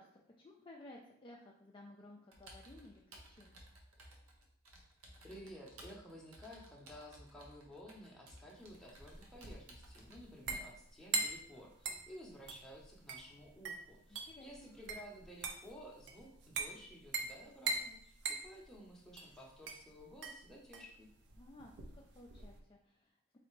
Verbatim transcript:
Почему появляется эхо, когда мы громко говорим или кричим? Привет! Эхо возникает, когда звуковые волны отскакивают от твердой поверхности, ну, например, от стен или пор, и возвращаются к нашему уху. Если преграда далеко, звук дольше идет туда и обратно, и поэтому мы слышим повтор своего голоса с задержкой. А, тут как получается.